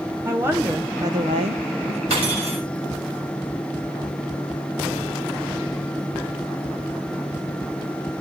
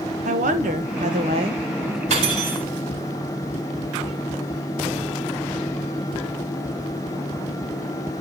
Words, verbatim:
I wonder, by the way.